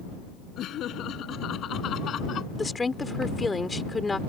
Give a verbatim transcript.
The strength of her feeling she could not